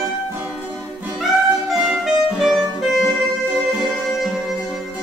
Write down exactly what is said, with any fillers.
(no speech)